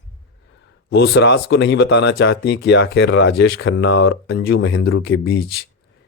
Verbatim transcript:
वो उस राज को नहीं बताना चाहती कि आखिर राजेश खन्ना और अंजू महेंद्रू के बीच